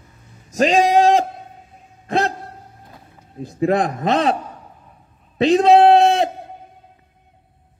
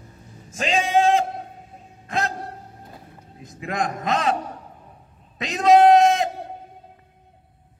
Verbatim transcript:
Siap. Istirahat. Tidbat.